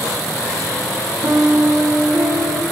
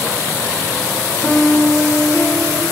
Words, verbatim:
(no speech)